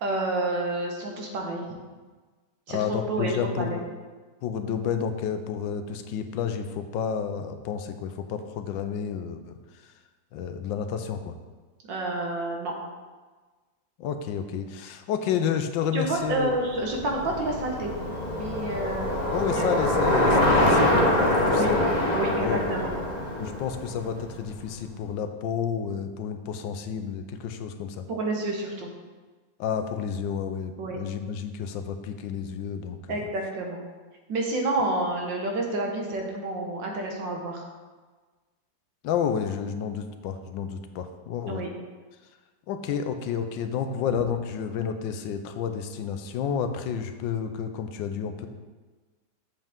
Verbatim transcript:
Heu, ils sont tous pareils. C'est Ah, trop donc beau et déjà trop palais. pour, pour Dubaï, donc euh, pour euh, tout ce qui est plage, il faut pas penser quoi, il faut pas programmer euh, euh, de la natation quoi. Heu, non. Ok, ok. Ok, de- je te Tu vois, remercie. euh, je je parle pas de la saleté, mais heu, Oui, oui, ça, c'est c'est difficile, tu oui, sais. oui, Oui. exactement. Je pense que ça va être difficile pour la peau, euh, pour une peau sensible, quelque chose comme ça. Pour les yeux surtout. Ah, pour les yeux, ouais, ouais. Oui, Ouais, j'imagine que ça va piquer les yeux, donc. euh, exactement. Mais sinon, heu, le le reste de la ville, c'est tellement intéressant à voir. Ah ouais, ouais, je, je n'en doute pas, je n'en doute pas. Ouais, ouais. Oui, Ok, ok, ok. Donc voilà, donc je vais noter ces trois destinations. Après, je peux, que, comme tu as dit, on peut